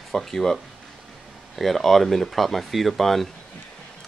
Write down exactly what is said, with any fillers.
fuck you up. I got an ottoman to prop my feet up on.